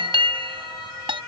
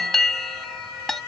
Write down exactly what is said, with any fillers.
(no speech)